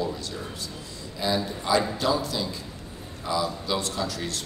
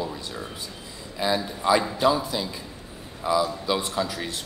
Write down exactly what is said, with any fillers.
reserves. And I don't think uh, those countries